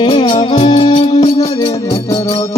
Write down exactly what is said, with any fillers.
હવે ગુંજરે નતરો